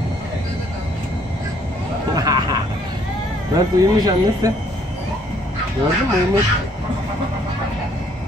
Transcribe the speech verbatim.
Mert uyumuş annesi. Gördün mü uyumuş.